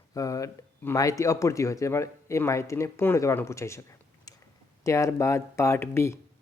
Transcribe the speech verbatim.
માહિતી અપૂરતી હોય તેમાં એ માહિતીને પૂર્ણ કરવાનું પૂછાઈ શકે. ત્યારબાદ પાર્ટ બી,